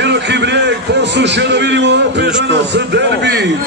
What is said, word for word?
Široki Brijeg, poslušaj da vidimo opet danas derbi.